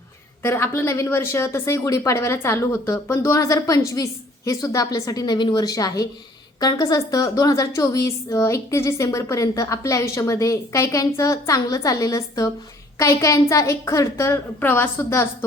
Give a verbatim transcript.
तर आपलं नवीन वर्ष तसंही गुढीपाडव्याला चालू होतं, पण दोन हजार पंचवीस हे सुद्धा आपल्यासाठी नवीन वर्ष आहे. कारण कसं असतं, दोन हजार चोवीस एकतीस डिसेंबरपर्यंत आपल्या आयुष्यामध्ये काही काहींचं चांगलं चाललेलं असतं, काही काहींचा एक खडतर प्रवाससुद्धा असतो.